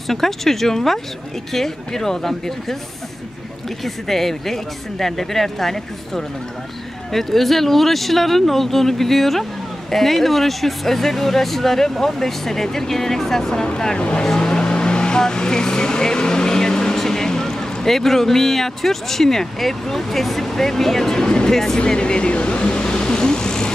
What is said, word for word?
Kaç çocuğun var? İki, bir oğlan bir kız. İkisi de evli. İkisinden de birer tane kız torunum var. Evet, özel uğraşıların olduğunu biliyorum. Ee, Neyle uğraşıyorsun? Özel uğraşılarım on beş senedir geleneksel sanatlarla uğraşıyorum. Halk tesip, Ebru, minyatür çini. Ebru, minyatür çini. Ebru, tesip ve minyatür çini dersleri veriyorum. Hı hı.